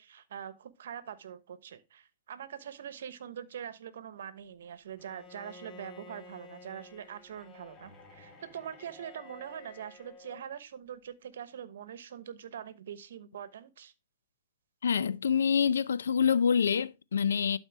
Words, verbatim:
আহ খুব খারাপ আচরণ করছে। আমার কাছে আসলে সেই সৌন্দর্যের আসলে কোনো মানেই নেই, আসলে যার যার আসলে ব্যবহার ভালো না, যার আসলে আচরণ ভালো না। তো তোমার কি আসলে এটা মনে হয় না যে আসলে চেহারার সৌন্দর্যের থেকে আসলে মনের সৌন্দর্যটা অনেক বেশি ইম্পর্ট্যান্ট? হ্যাঁ, তুমি যে কথাগুলো বললে, মানে